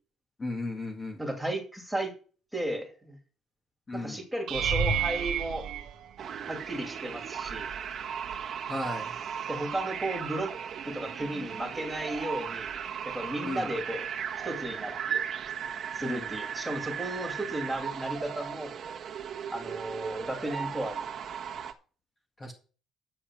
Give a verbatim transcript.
うんうんうんうん。なんか体育祭って、なんかしっかりこう勝敗もはっきりしてますし、はい。で、他のこうブロックとか組に負けないように、やっぱみんなでこう一つになってするっていう、しかもそこの一つになるなり方も、あのー学年問わず。確